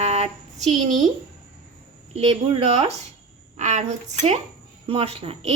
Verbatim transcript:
চিনি, লেবুর রস আর হচ্ছে মশলা।